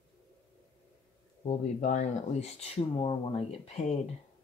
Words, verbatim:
We'll be buying at least two more when I get paid.